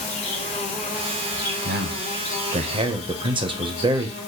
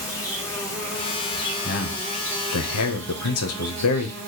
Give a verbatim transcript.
Now, the hair of the princess was very